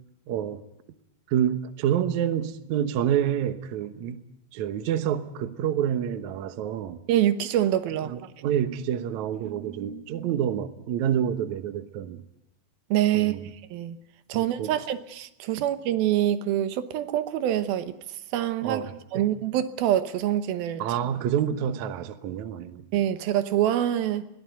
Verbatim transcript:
어, 그 조성진은 전에 그 유, 저 유재석 그 프로그램에 나와서 예, 유키즈 온 더 블럭. 어, 예, 유퀴즈에서 나온 거 보고 좀 조금 더 막 인간적으로도 매료됐던 네. 그런 저는 있고. 사실 조성진이 그 쇼팽 콩쿠르에서 입상하기 어, 네. 전부터 조성진을 참, 아, 그 전부터 잘 아셨군요. 예. 예, 제가 좋아했던